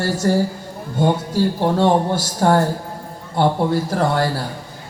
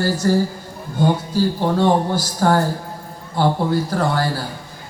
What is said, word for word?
হয়েছে ভক্তি কোনো অবস্থায় অপবিত্র হয় না।